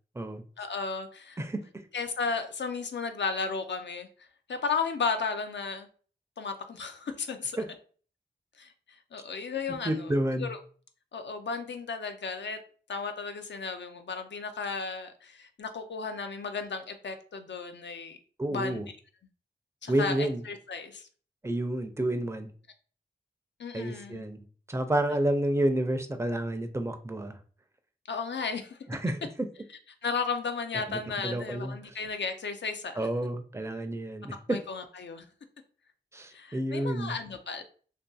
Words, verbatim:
Oo. Oo. Kaya sa sa mismo naglalaro kami. Kaya para kaming bata lang na tumatakbo kung saan-saan. Oo, yun na Ang yung cute ano, naman. siguro oo, bonding talaga. Kaya't tama talaga sinabi mo, parang pinaka nakukuha naming magandang epekto dun ay Oo. bonding tsaka Win-win. exercise. Ayun, two in one. Ayos Mm. 'yan. Tsaka parang alam ng universe na kailangan niyo tumakbo, ah. Oo nga, eh. Nararamdaman yata na ano, Gumagalaw-galaw ka eh, lang. parang hindi kayo nag-e-exercise, ah. Oo, kailangan niyo 'yan. Patakbuhin ko nga kayo. May mga Ayun. ano pa